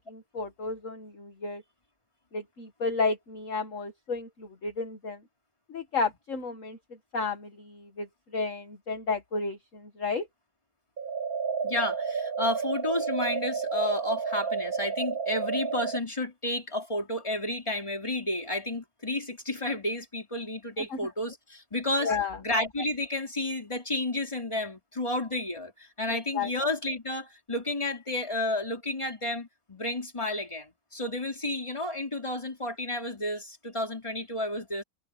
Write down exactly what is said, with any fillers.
taking photos on New Year. Like people like me, I'm also included in them. They capture moments with family, with friends, and decorations, right? Yeah, uh, photos remind us uh, of happiness. I think every person should take a photo every time, every day. I think three hundred sixty-five days people need to take photos because Yeah, gradually they can see the changes in them throughout the year. And I think exactly. years later, looking at the uh, looking at them brings smile again. So they will see, you know, in two thousand fourteen I was this, two thousand twenty-two I was this.